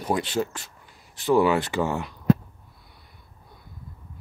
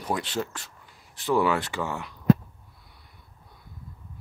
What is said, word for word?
point six. Still a nice car.